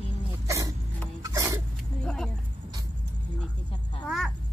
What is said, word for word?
Init. Ay. Init siya ka.